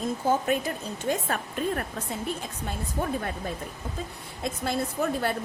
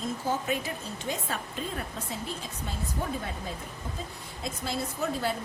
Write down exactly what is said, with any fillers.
incorporated into a subtree representing x minus four divided by three. Okay, x minus four divided